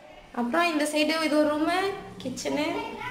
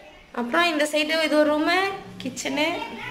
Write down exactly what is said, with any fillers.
அப்புறம் இந்த சைடு இது ஒரு ரூமு, கிச்சனு.